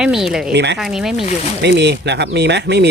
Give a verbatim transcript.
ไม่มีเลยมีไหมทางนี้ไม่มียุงเลยไม่มีนะครับมีไหมไม่มี